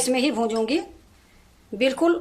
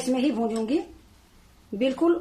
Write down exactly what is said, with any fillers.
इसमें ही भूंजूंगी बिल्कुल